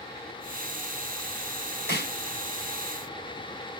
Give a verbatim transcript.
(no speech)